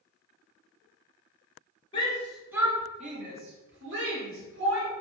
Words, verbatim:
Mister Penis, please point